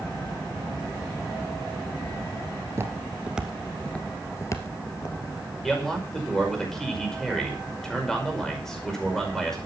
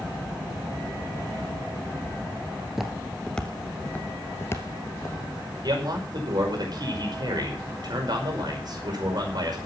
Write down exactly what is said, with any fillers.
He unlocked the door with a key he carried, turned on the lights, which were run by a